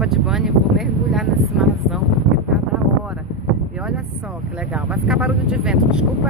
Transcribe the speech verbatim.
de banho, vou mergulhar nesse marzão, porque tá da hora. E olha só que legal. Vai ficar barulho de vento, desculpa.